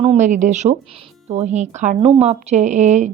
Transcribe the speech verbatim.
ઉમેરી દેશું। તો અહીં ખાંડનું માપ છે એ